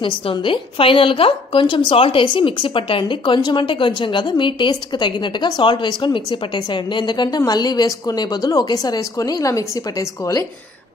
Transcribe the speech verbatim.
ఇస్తుంది. ఫైనల్ గా కొంచెం సాల్ట్ వేసి మిక్సీ పట్టండి. కొంచెం అంటే కొంచెం కదా, మీ టేస్ట్ కి తగినట్టుగా సాల్ట్ వేసుకొని మిక్సీ పట్టేసేయండి. ఎందుకంటే మళ్ళీ వేసుకునే బదులు ఒకేసారి వేసుకొని ఇలా మిక్సీ పట్టేసుకోవాలి.